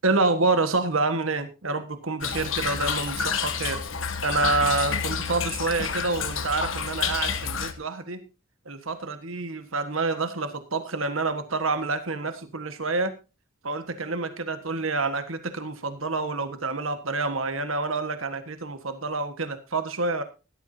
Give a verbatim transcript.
ايه الاخبار يا صاحبي؟ عامل ايه؟ يا رب تكون بخير كده ودايما بصحة خير. انا كنت فاضي شوية كده، وانت عارف ان انا قاعد في البيت لوحدي الفترة دي، فدماغي داخلة في الطبخ لان انا بضطر اعمل اكل لنفسي كل شوية. فقلت اكلمك كده تقول لي عن اكلتك المفضلة، ولو بتعملها بطريقة معينة وانا اقول لك عن اكلتي المفضلة وكده. فاضي شوية؟